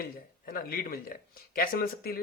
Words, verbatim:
मिल जाए, है ना, लीड मिल जाए। कैसे मिल सकती है लीड?